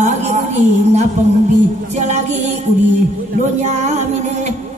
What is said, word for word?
우리 나쁜 비 짤라기 우리 로냐미네